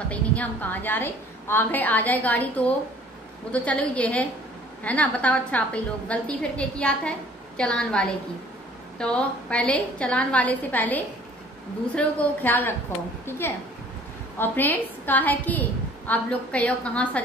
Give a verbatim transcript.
पता ही नहीं है हम कहाँ जा रहे। आगे आ जाए गाड़ी तो वो तो चलो ये है है ना। बताओ अच्छा आप ही लोग गलती फिर क्या किया था चलान वाले की। तो पहले चलान वाले से पहले दूसरों को ख्याल रखो, ठीक है। और फ्रेंड्स कहा है कि आप लोग कहो कहाँ